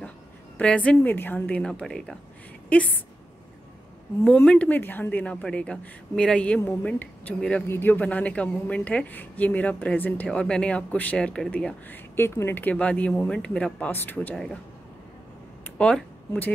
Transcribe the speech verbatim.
Present में ध्यान देना पड़ेगा, इस मोमेंट में ध्यान देना पड़ेगा। मेरा ये मोमेंट, जो मेरा वीडियो बनाने का मोमेंट है, ये मेरा प्रेजेंट है और मैंने आपको शेयर कर दिया। एक मिनट के बाद ये मोमेंट मेरा पास्ट हो जाएगा और मुझे